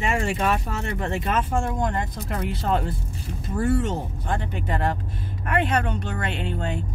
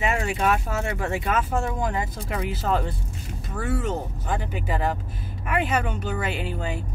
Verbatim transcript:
That or The Godfather, but The Godfather one, that soap cover you saw, it was brutal. So I didn't pick that up. I already have it on Blu-ray anyway.